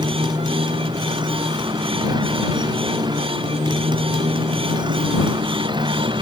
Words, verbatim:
(no speech)